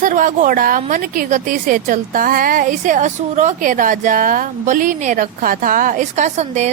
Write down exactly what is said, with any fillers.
सर्वा घोड़ा मन की गति से चलता है, इसे असुरों के राजा बलि ने रखा था। इसका संदेश